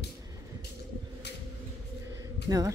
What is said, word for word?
Ne var?